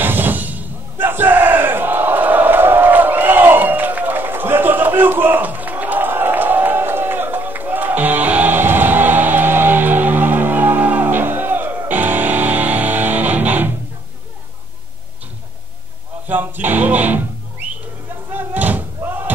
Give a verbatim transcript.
Merci. Non. Vous êtes endormis ou quoi? On va faire un petit numéro.